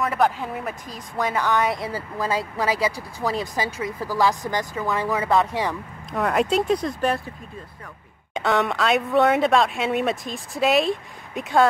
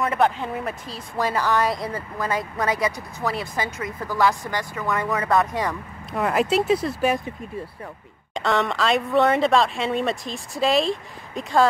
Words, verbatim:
learned about Henry Matisse when I in the when I when I get to the twentieth century for the last semester when I learn about him. All right, I think this is best if you do a selfie. Um, I've learned about Henry Matisse today because